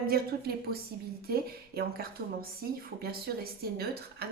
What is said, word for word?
dire toutes les possibilités. Et en cartomancie, il faut bien sûr rester neutre.